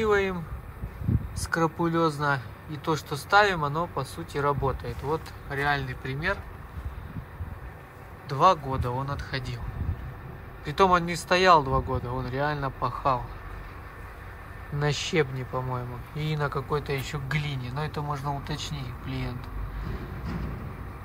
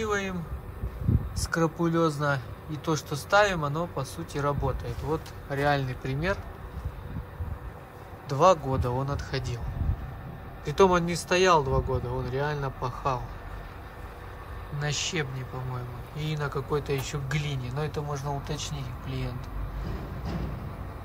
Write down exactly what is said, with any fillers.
скрупулезно, и то, что ставим, оно по сути работает. Вот реальный пример. Два года он отходил. Притом он не стоял два года, он реально пахал. На щебне, по-моему, и на какой-то еще глине. Но это можно уточнить клиенту.